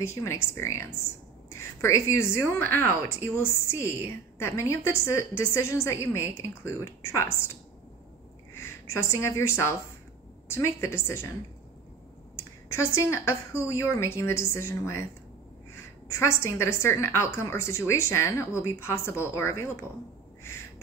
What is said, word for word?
the human experience. For if you zoom out, you will see that many of the de- decisions that you make include trust. Trusting of yourself to make the decision. Trusting of who you're making the decision with. Trusting that a certain outcome or situation will be possible or available.